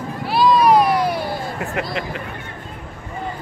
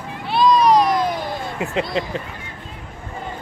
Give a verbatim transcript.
Hey, it's me.